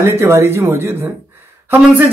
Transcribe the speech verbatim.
तिवारी जी मौजूद हैं, हम उनसे